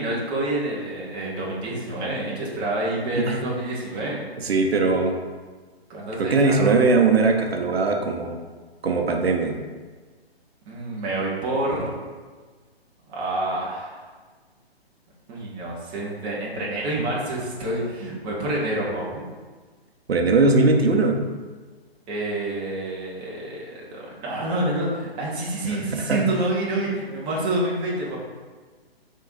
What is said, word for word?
No el COVID de, de, de dos mil diecinueve, yo esperaba ahí ver el dos mil diecinueve. Sí, pero ¿cuándo creo se que en el declaró? diecinueve aún era catalogada como, como pandemia. Mm, Me voy por... Ah, uy, no sé, de- entre enero y marzo estoy... Voy por enero, ¿no? Por enero de dos mil veintiuno. Eh, no, no, no, no. Ah, sí, sí, sí, sí, sí, no, no vi, no vi. En marzo de dos mil veinte, ¿no?